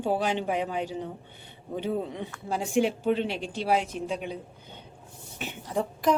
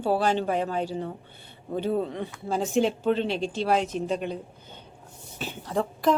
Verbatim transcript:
പോകാനും ഭയമായിരുന്നു. ഒരു മനസ്സിലെപ്പോഴും നെഗറ്റീവായ ചിന്തകൾ, അതൊക്കെ